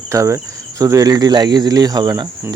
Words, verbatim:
করতে হবে, শুধু এলইডি লাগিয়ে দিলেই হবে না।